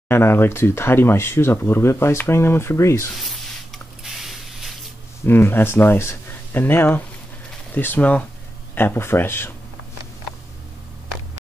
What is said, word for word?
And I like to tidy my shoes up a little bit by spraying them with Febreze. Mmm, that's nice. And now they smell apple fresh.